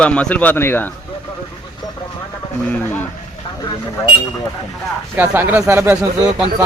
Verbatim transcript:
మసులు పోతున్నాయి ఇక సంక్రాంతి సెలబ్రేషన్స్ కొంత